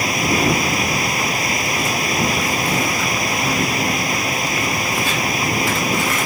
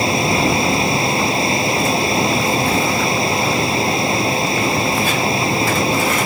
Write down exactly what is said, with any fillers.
(no speech)